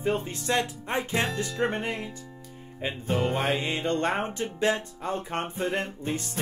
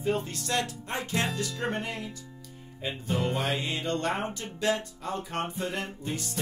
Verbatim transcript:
filthy set, I can't discriminate. And though I ain't allowed to bet, I'll confidently say